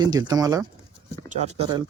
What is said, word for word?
तीन दिलं तर मला चार्ज करायला